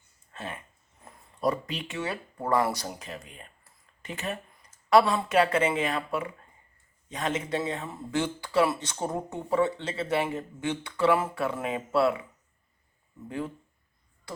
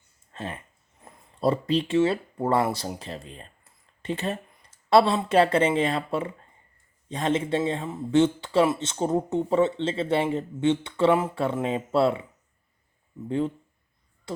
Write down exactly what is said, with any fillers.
हैं और P Q एक पूर्णांक संख्या भी है। ठीक है, अब हम क्या करेंगे, यहाँ पर यहाँ लिख देंगे हम व्युत्क्रम, इसको रूट टू पर लेकर जाएंगे। व्युत्क्रम करने पर व्युत